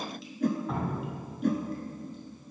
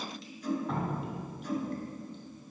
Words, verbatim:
(no speech)